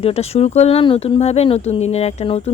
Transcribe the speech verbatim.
ভিডিওটা শুরু করলাম নতুনভাবে, নতুন দিনের একটা নতুন